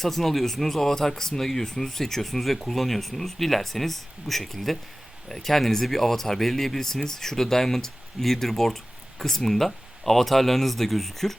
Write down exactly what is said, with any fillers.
satın alıyorsunuz, avatar kısmına gidiyorsunuz, seçiyorsunuz ve kullanıyorsunuz. Dilerseniz bu şekilde kendinize bir avatar belirleyebilirsiniz. Şurada Diamond Leaderboard kısmında avatarlarınız da gözükür.